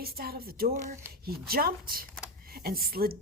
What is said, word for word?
out of the door, he jumped and slid